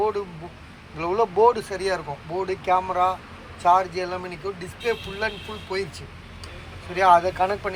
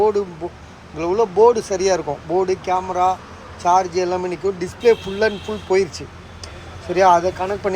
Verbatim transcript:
Board இதில் உள்ள board சரியாக இருக்கும். போர்டு, கேமரா, சார்ஜ் எல்லாமே நிற்கும். டிஸ்பிளே ஃபுல் அண்ட் ஃபுல் போயிடுச்சு. சரியா, அதை கனெக்ட் பண்ணி